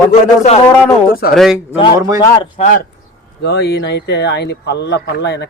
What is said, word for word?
అరే ఈయనైతే ఆయన పల్ల పల్ల వెనక